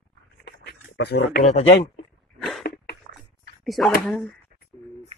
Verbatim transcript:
Pasurot ko na ta dyan. Pisura ka na.